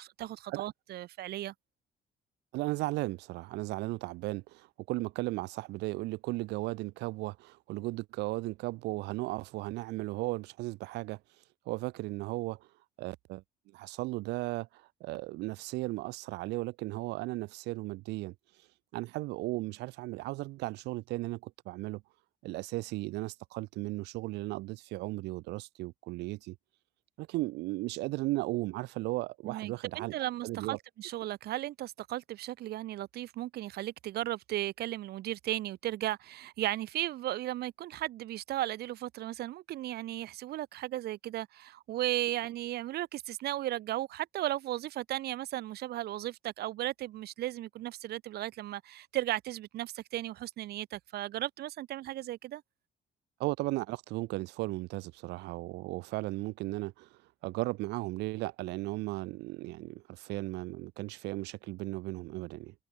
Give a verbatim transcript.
تاخد أنا خطوات فعلية؟ لأ أنا زعلان بصراحة، أنا زعلان وتعبان، وكل ما أتكلم مع صاحبي ده يقول لي: "كل جواد كبوة، ولجد جواد كبوة وهنقف وهنعمل." وهو مش حاسس بحاجة، هو فاكر إن هو آآ اللي حصل له ده آآ نفسيًا مأثّر عليه، ولكن هو أنا نفسيًا وماديًا. أنا حابب أقوم، مش عارف أعمل إيه، عاوز أرجع لشغلي تاني اللي أنا كنت باعمله الأساسي، اللي أنا استقلت منه، شغلي اللي أنا قضيت فيه عمري ودراستي وكليتي، ولكن مش قادر إن أنا أقوم، عارفة اللي هو واحد فاهماك. طب واخد أنت علقة مش لمّا قادر يقف. استقلت من شغلك، هل أنت استقلت بشكل يعني لطيف ممكن يخلّيك تجرّب تكلم المدير تاني وترجع؟ يعني في ب لمّا يكون حد بيشتغل أدي له فترة مثلًا ممكن يعني يحسبوا لك حاجة زي كده، ويعني يعملوا لك استثناء ويرجّعوك حتى ولو في وظيفة تانية مثلًا مشابهة لوظيفتك أو براتب مش لازم يكون نفس الراتب لغاية لمّا ترجع تثبت نفسك تاني وحُسن نيتك، فجرّبت مثلًا تعمل حاجة زي كده؟ هو طبعًا علاقتي بيهم كانت فوق الممتاز بصراحة، و وفعلًا ممكن إن أنا أجرّب معاهم ليه لأ، لإن هُم يعني حرفيًا ما ما كانش في أي مشاكل بيننا وبينهم أبدًا يعني.